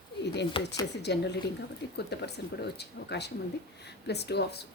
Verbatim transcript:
ఇదేంటి వచ్చేసి general reading కాబట్టి కొత్త పర్సన్ కూడా వచ్చే అవకాశం ఉంది. Plus two of